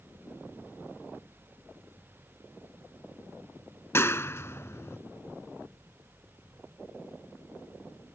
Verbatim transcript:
(no speech)